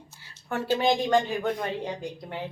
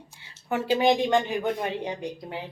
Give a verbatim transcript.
front camera দি ইমান ধৰিব নোৱাৰি, এয়া বেক কেমেৰা